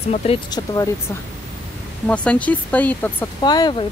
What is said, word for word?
Смотрите, что творится. Масанчи стоит от Сатпаевой